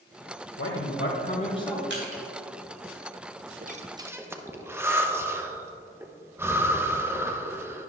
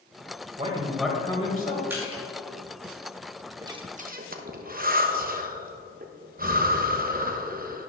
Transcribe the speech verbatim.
Why did you like coming yourself?